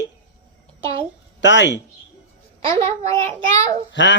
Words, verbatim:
তাই তাই আমার পড়া দাও। হ্যাঁ